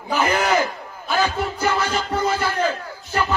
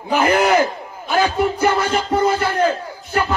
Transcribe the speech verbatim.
नाही. अरे तुमच्या माझ्या पूर्वजाने शपथ